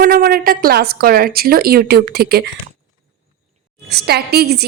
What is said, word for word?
আমার একটা ক্লাস করার ছিল ইউটিউব থেকে স্ট্যাটিক